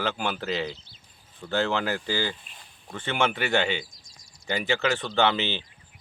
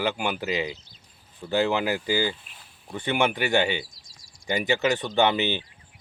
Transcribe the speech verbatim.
पालकमंत्री आहे, सुदैवाने ते कृषी मंत्रीच आहे, त्यांच्याकडे सुद्धा आम्ही